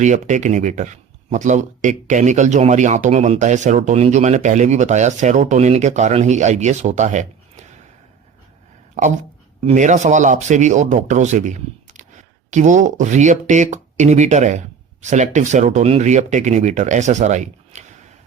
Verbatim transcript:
Reuptake inhibitor मतलब एक chemical जो हमारी आंतों में बनता है सेरोटोनिन, जो मैंने पहले भी बताया सेरोटोनिन के कारण ही आईबीएस होता है। अब मेरा सवाल आपसे भी और डॉक्टरों से भी कि वो रीअपटेक इनहिबिटर है, selective serotonin reuptake inhibitor S S R आई,